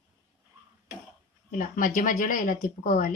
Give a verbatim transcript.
ఇలా మధ్య మధ్యలో ఇలా తిప్పుకోవాలి.